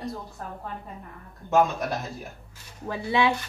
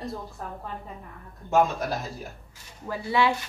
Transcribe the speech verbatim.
zo ka samu kwanukan nan a haka ba matsala hajiya wallahi